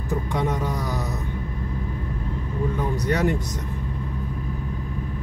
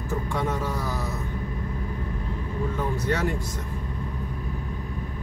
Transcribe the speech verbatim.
الطرق انا راه ولاو مزيانين بزاف.